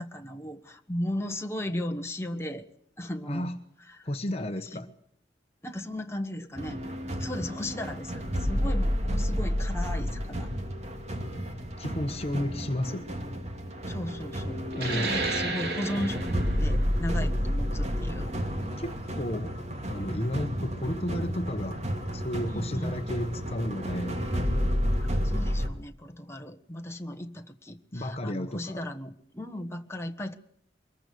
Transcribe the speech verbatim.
魚をものすごい量の塩で、あの、あ、干し鱈ですか？なんかそんな感じですかね。そうです、干し鱈です。すごい、ものすごい辛い魚。基本塩抜きします。そうそうそう。すごい保存食で長いこと持つっていう。結構あの意外とポルトガルとかがそういう干し鱈系使うので。そうでしょうね、ポルトガル。私も行った時、バカリャウとか干し鱈の、うん、バッカラいっぱい